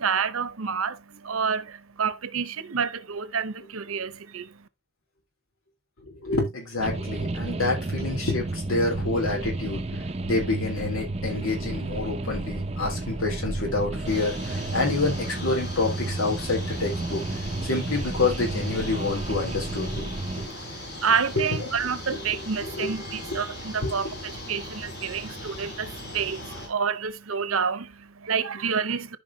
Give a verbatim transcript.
tired of masks or competition, but the growth and the curiosity. Exactly, and that feeling shifts their whole attitude. They begin en- engaging more openly, asking questions without fear, and even exploring topics outside the textbook simply because they genuinely want to understood. I think one of the big missing piece of in the form of education is giving students the space or the slow down, like really slow